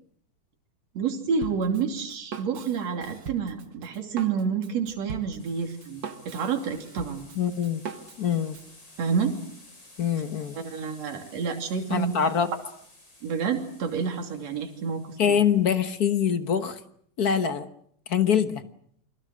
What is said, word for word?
بُصّي، هو مش بُخل على قد ما باحس إنه ممكن شوية مش بيفهم، اتعرّضت أكيد طبعًا، إمم، إمم، فاهمة؟ إمم، إمم. آآ لأ، شايفة أنا إن اتعرّضت. بجد؟ طَب إيه اللي حصل؟ يعني احكي موقف كده. كان بخيل بُخل لا، لا، كان جِلدة.